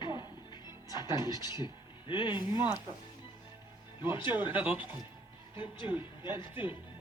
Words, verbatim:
цагдаа нэрчлээ. Ээ юм аа. Юу ч яа. Надад утахгүй. Тэг чи ялцээ.